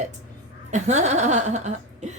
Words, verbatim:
it.